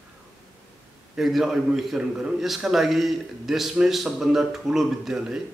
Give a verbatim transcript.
एक दिन अभिमुखीकरण गरौँ। यसका लागि देशमै सबभन्दा ठुलो विद्यालय